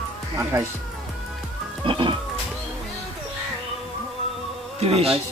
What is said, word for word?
আঠাইশ তিরিশ